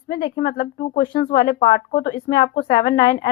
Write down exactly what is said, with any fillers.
इसमें देखिए मतलब टू क्वेश्चंस वाले पार्ट को, तो इसमें आपको सेवन नाइन